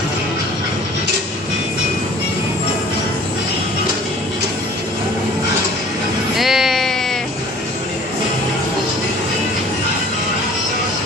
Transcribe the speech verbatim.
Eh.